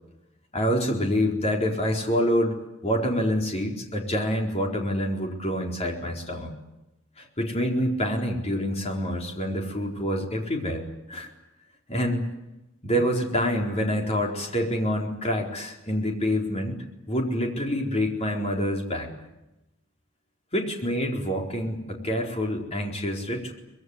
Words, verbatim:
I also believe that if I swallowed watermelon seeds, a giant watermelon would grow inside my stomach, which made me panic during summers when the fruit was everywhere. And there was a time when I thought stepping on cracks in the pavement would literally break my mother's back, which made walking a careful, anxious ritual.